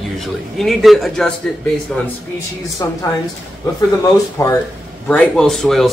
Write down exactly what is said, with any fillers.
usually. You need to adjust it based on species sometimes, but for the most part, Brightwell soils